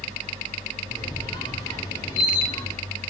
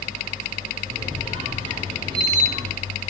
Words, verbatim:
(no speech)